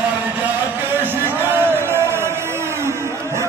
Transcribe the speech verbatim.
जाके